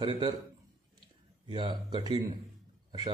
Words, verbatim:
खरे तर या कठीण